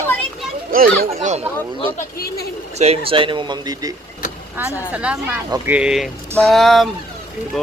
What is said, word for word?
Ay, no, no, no. Sa'yo, sa'yo ni mo, Ma'am Didi. Ano, salamat. Okay. Ma'am.